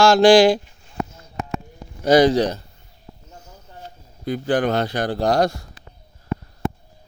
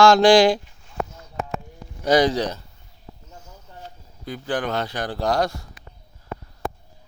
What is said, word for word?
এই যে পিঁপড়ার ভাষার গাছ।